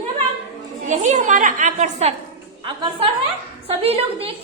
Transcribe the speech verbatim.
यही हमारा आकर्षक आकर्षण है, सभी लोग देख